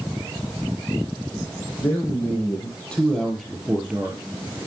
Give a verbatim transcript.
Then we meet two hours before dark.